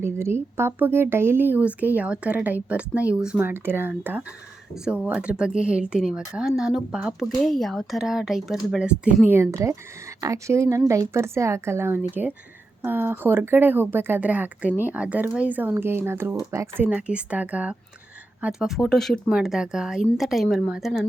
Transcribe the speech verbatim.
ಮಾಡಿದ್ರಿ ಪಾಪುಗೆ ಡೈಲಿ ಯೂಸ್ಗೆ ಯಾವ ಥರ ಡೈಪರ್ಸ್ನ ಯೂಸ್ ಮಾಡ್ತೀರಾ ಅಂತ. ಸೊ ಅದ್ರ ಬಗ್ಗೆ ಹೇಳ್ತೀನಿ ಇವಾಗ. ನಾನು ಪಾಪುಗೆ ಯಾವ ಥರ ಡೈಪರ್ಸ್ ಬಳಸ್ತೀನಿ ಅಂದರೆ, ಆ್ಯಕ್ಚುಲಿ ನಾನು ಡೈಪರ್ಸೇ ಹಾಕಲ್ಲ ಅವನಿಗೆ. ಹೊರಗಡೆ ಹೋಗಬೇಕಾದ್ರೆ ಹಾಕ್ತೀನಿ. ಅದರ್ವೈಸ್ ಅವನಿಗೆ ಏನಾದರೂ ವ್ಯಾಕ್ಸಿನ್ ಹಾಕಿಸಿದಾಗ ಅಥವಾ ಫೋಟೋ ಶೂಟ್ ಮಾಡಿದಾಗ ಇಂಥ ಟೈಮಲ್ಲಿ ಮಾತ್ರ ನಾನು